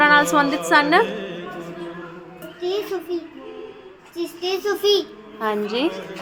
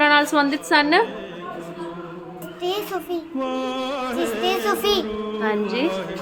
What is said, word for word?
Ronald's won this son. Stay Sophie. Stay Sophie. हाँ जी.